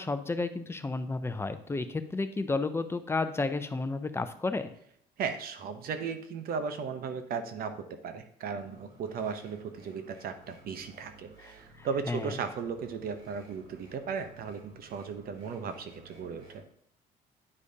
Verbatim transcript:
সব জায়গায় কিন্তু সমানভাবে হয়। তো এক্ষেত্রে কি দলগত কাজ জায়গায় সমানভাবে কাজ করে? হ্যাঁ, সব জায়গায় কিন্তু আবার সমানভাবে কাজ নাও হতে পারে। কারণ কোথাও আসলে প্রতিযোগিতার চাপটা বেশি থাকে। তবে ছোট হ্যাঁ। সাফল্যকে যদি আপনারা গুরুত্ব দিতে পারেন, তাহলে কিন্তু সহযোগিতার মনোভাব সেক্ষেত্রে গড়ে ওঠে।